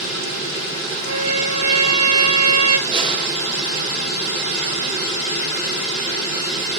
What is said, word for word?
(no speech)